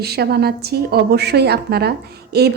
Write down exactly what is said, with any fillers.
সরিষা বানাচ্ছি। অবশ্যই আপনারা এই